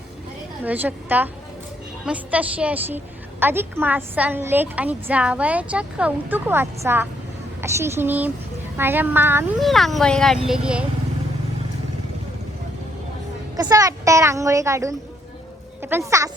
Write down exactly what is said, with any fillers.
बघू शकता मस्त अशी अशी अधिक मासान लेक आणि जावयाच्या कौतुक वाचा अशी हिनी माझ्या मामीनी रांगोळी काढलेली आहे. कसं वाटतंय रांगोळी काढून? ते पण सास